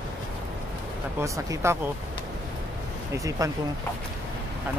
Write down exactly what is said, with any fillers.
Tapos nakita ko, naisipan kong ano,